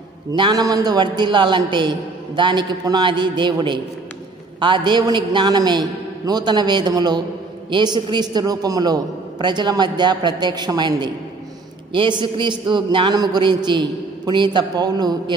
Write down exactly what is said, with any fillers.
జ్ఞానమందు వర్ధిల్లాలంటే దానికి పునాది దేవుడే. ఆ దేవుని జ్ఞానమే నూతన వేదములో యేసుక్రీస్తు రూపములో ప్రజల మధ్య ప్రత్యక్షమైంది. యేసుక్రీస్తు జ్ఞానము గురించి పునీత పౌలు